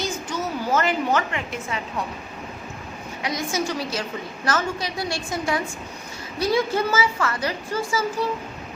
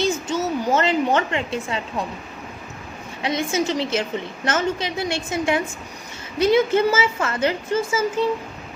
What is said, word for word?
Please do more and more practice at home. And listen to me carefully. Now look at the next sentence. Will you give my father through something?